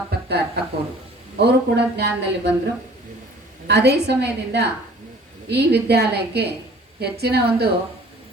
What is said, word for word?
ಪತ್ತಾರ್ ಅಕ್ಕೋರು ಅವರು ಕೂಡ ಜ್ಞಾನದಲ್ಲಿ ಬಂದರು. ಅದೇ ಸಮಯದಿಂದ ಈ ವಿದ್ಯಾಲಯಕ್ಕೆ ಹೆಚ್ಚಿನ ಒಂದು